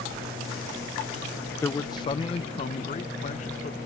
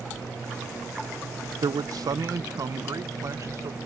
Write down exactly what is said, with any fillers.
There would suddenly come great flashes of